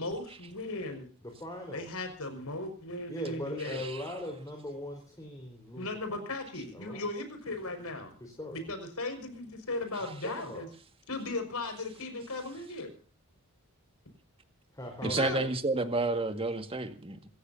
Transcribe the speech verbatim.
most wins. The final. They had the most wins. Yeah, but a lot of number one teams. No, no, but Kaki, you, you're a hypocrite right now. Because the same thing you just said about Dallas should be applied to the Cleveland Cavaliers. The same thing you said about uh, Golden State.